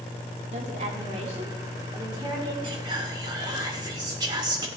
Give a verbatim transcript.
Noted admiration of interrogating. You know your life is just